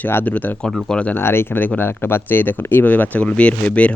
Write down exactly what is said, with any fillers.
আর্দ্রতা কন্ট্রোল করা যায় না। আর এইখানে দেখুন আর একটা বাচ্চা, এই দেখুন এইভাবে বাচ্চাগুলো বের হয়ে বের